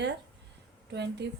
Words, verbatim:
twenty-four